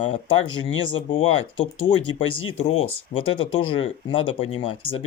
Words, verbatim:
Также не забывать, чтобы твой депозит рос. Вот это тоже надо понимать.